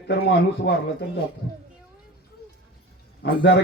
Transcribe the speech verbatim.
तर माणूस वारला तर जातो आणि जरा